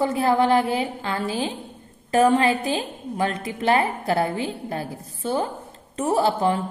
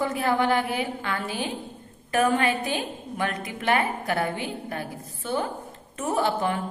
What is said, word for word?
घ्यावा लागेल आणि टर्म आहे ते मल्टिप्लाय करावी लागेल. सो टू अपॉन